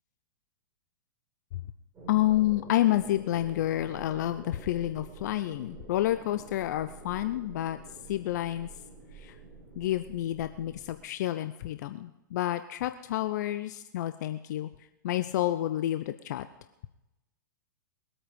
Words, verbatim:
Um, I'm a zipline girl. I love the feeling of flying. Roller coasters are fun, but ziplines give me that mix of thrill and freedom. But truck towers, no thank you. My soul would leave the chat.